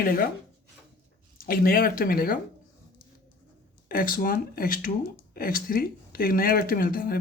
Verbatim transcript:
मिलेगा, एक नया वेक्टर मिलेगा x one x to x three, तो एक नया वेक्टर मिलता है हमारे